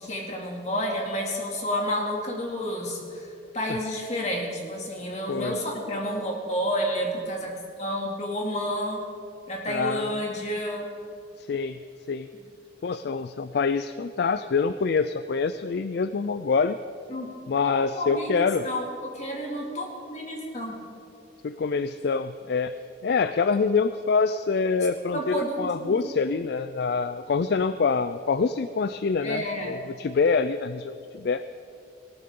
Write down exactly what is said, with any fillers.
fiquei pra Mongólia, mas eu sou a maluca dos países diferentes. Tipo assim, meu, meu Putz. sonho é pra Mongólia, pro Cazaquistão, pro Omã, pra Ah, Tailândia. sim, sim. Pô, são, são países fantásticos. Eu não conheço, só conheço aí mesmo a Mongólia, No mas eu quero. Turcomenistão, eu quero ir no Turcomenistão. Turcomenistão, é, é aquela região que faz é, fronteira com a Capadócia. Rússia ali, né? Na- com a Rússia não, com a, com a Rússia e com a China, né? O, o É, Tibete ali, na região do Tibete.